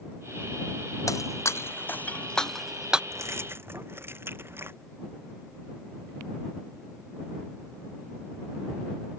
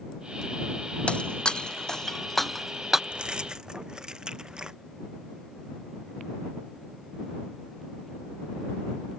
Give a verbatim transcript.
(no speech)